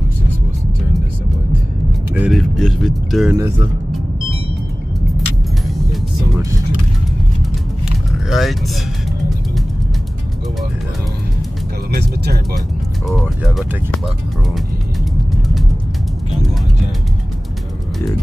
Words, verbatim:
Was ist supposed to turn this about? And if you should turn this up. It's so much. Alright. Go on. Yeah. Um, I miss my turn, but. Oh, yeah, I gotta take it back, bro.